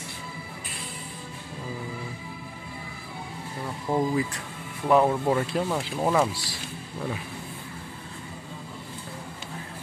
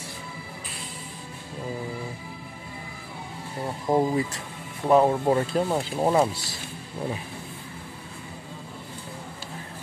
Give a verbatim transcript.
mana whole wheat flour bor ekan, mana shuni olamiz. Mana